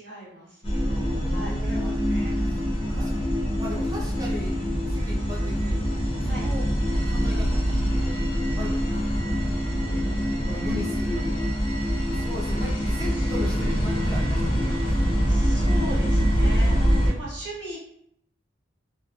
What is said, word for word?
違いますね。はい。違いますね。まあでも確かに世間一般的にはい。考え方ある無理する。そうですね。セットとしてる感じがありますね。そうですね。なのでまあ趣味